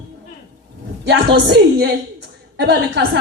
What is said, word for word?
yàtọ̀ sí ìyẹn ẹ bá mi kásá.